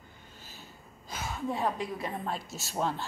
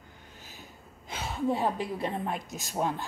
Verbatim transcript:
I wonder how big we're going to make this one.